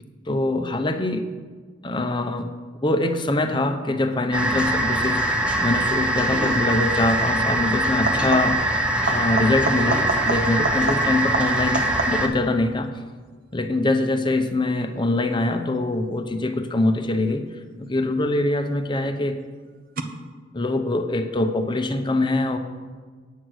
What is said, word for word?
तो हालाँकि अ, वो एक समय था कि जब फाइनेंशियल सर्विसेज़ मैंने शुरू किया था, तो लगभग चार पाँच साल मुझे उसमें अच्छा अ, रिज़ल्ट मिला देखने को, क्योंकि उस टाइम पर ऑनलाइन बहुत ज़्यादा नहीं था। लेकिन जैसे-जैसे इसमें ऑनलाइन आया, तो वो चीज़ें कुछ कम होती चली गई। क्योंकि रूरल एरियाज़ में क्या है कि लोग, एक तो पॉपुलेशन कम है,